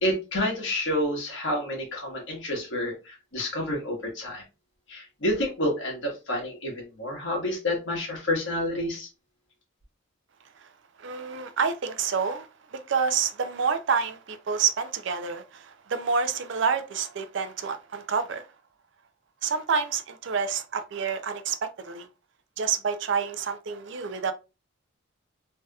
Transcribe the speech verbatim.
It kind of shows how many common interests we're discovering over time. Do you think we'll end up finding even more hobbies that match our personalities? Mm, I think so, because the more time people spend together, the more similarities they tend to un- uncover. Sometimes interests appear unexpectedly just by trying something new without